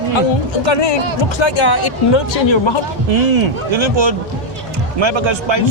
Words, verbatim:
Mm. Ang, ang curry, it looks like uh, it melts in your mouth. Mm. Yun yung food. May pagka-spicy